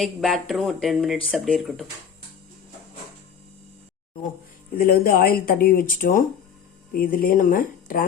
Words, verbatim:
பேட்டரும் ஒரு ten minutes அப்படியே இருக்கட்டும். இதில் வந்து ஆயில் தடவி வச்சிட்டோம். இதுலேயே நம்ம